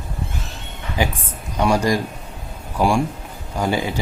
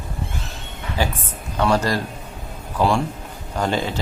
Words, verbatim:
x আমাদের common, তাহলে এটা